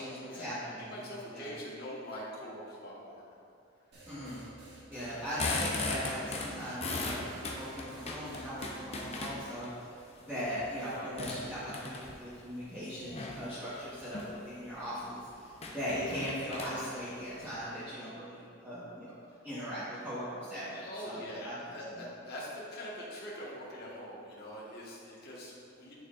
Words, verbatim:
what's happening. Like some days that don't like cold flour. Mm-hmm. Yeah, I think that sometimes working from home and I work from home also, that, you know, unless you got like good communication and structure set up in your office, that it can feel isolating at times that you don't uh, you know, interact with coworkers that way. Oh so, yeah, that, that, that's the kind of the trick of working at home, you know, is because you